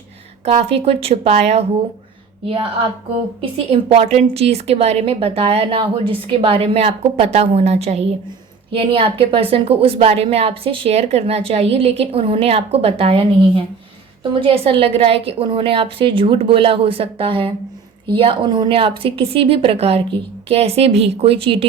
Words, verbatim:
काफ़ी कुछ छुपाया हो या आपको किसी इम्पॉर्टेंट चीज़ के बारे में बताया ना हो जिसके बारे में आपको पता होना चाहिए, यानी आपके पर्सन को उस बारे में आपसे शेयर करना चाहिए लेकिन उन्होंने आपको बताया नहीं है। तो मुझे ऐसा लग रहा है कि उन्होंने आपसे झूठ बोला हो सकता है या उन्होंने आपसे किसी भी प्रकार की कैसे भी कोई चीटिंग